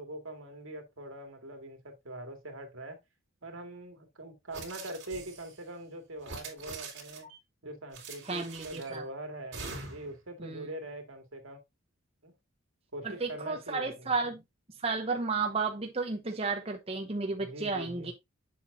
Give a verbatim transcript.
लोगों का मन भी अब थोड़ा मतलब इन सब त्योहारों से हट रहा है। पर हम कम, कामना करते हैं कि कम से कम जो त्योहार है वो अपने जो सांस्कृतिक धरोहर है जी उससे तो जुड़े रहे कम से कम। और देखो सारे साल साल भर माँ बाप भी तो इंतजार करते हैं कि मेरे बच्चे आएंगे,